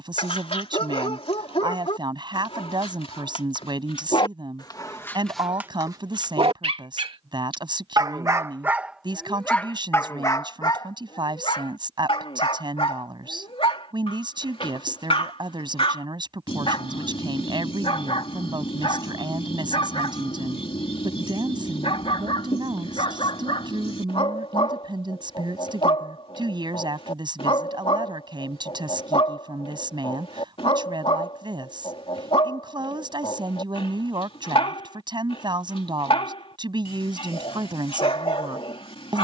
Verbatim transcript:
offices of rich men. I have found half a dozen persons waiting to see them, and all come for the same purpose, that of securing money. These contributions range from twenty-five cents up to ten dollars. Between these two gifts, there were others of generous proportions which came every year from both Mister and Missus Huntington. But dancing, though denounced, still drew the more independent spirits together. Two years after this visit, a letter came to Tuskegee from this man, which read like this: "Enclosed I send you a New York draft for ten thousand dollars to be used in furtherance of your work.